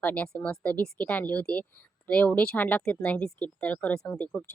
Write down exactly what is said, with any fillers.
पाणी असे मस्त बिस्किट आणले होते. तर एवढे छान लागतात ना हे बिस्किट, तर खरं सांगते खूप छान